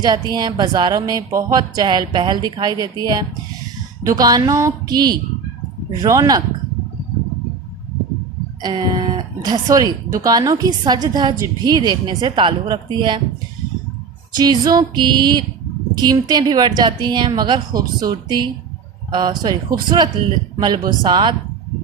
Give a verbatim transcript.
जाती हैं। बाज़ारों में बहुत चहल पहल दिखाई देती है। दुकानों की रौनक सॉरी दुकानों की सज धज भी देखने से ताल्लुक़ रखती है। चीज़ों की कीमतें भी बढ़ जाती हैं, मगर खूबसूरती सॉरी खूबसूरत मलबूसात